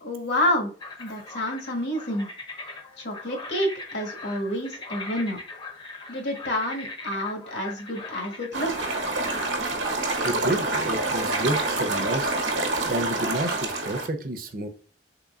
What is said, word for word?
Oh wow, that sounds amazing. Chocolate cake is always a winner. Did it turn out as good as it looked? It did. It was good for most, and the glass was perfectly smooth.